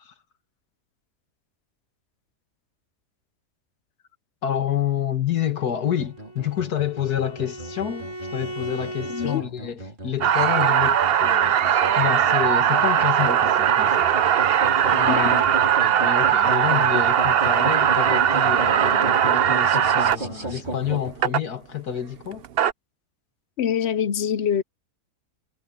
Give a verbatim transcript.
Alors, on disait quoi? Oui, du coup, je t'avais posé la question. Je t'avais posé la question, Oui. les, les trois langues les... Non, c'est c'est pas une question de question. Euh, euh, ok, les langues les les plus parlées, t'avais dit, euh, t'avais commencé par euh, l'espagnol en premier, après t'avais dit quoi? Euh, j'avais dit le